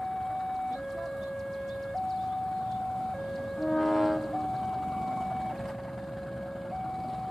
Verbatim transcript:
(no speech)